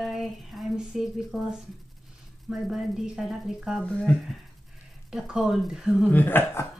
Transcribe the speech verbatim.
I, I'm sick because my body cannot recover the cold.